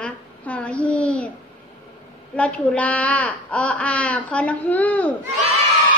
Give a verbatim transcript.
หอหีบรอถุลาออ่างคอนฮู้